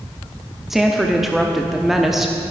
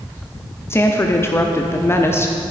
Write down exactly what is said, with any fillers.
Sanford interrupted the menace.